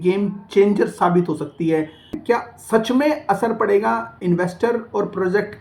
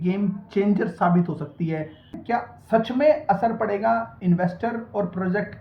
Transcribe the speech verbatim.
Game changer साबित हो सकती है। क्या सच में असर पड़ेगा इन्वेस्टर और प्रोजेक्ट